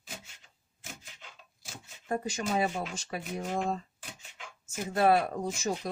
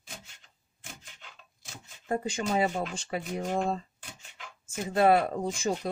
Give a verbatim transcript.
Так еще моя бабушка делала. Всегда лучок